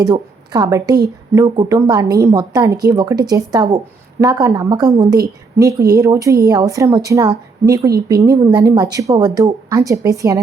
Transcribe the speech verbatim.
లేదు. కాబట్టి నువ్వు కుటుంబాన్ని మొత్తానికి ఒకటి చేస్తావు. నాకు ఆ నమ్మకం ఉంది. నీకు ఏ రోజు ఏ అవసరం వచ్చినా నీకు ఈ పిన్ని ఉందని మర్చిపోవద్దు అని చెప్పేసి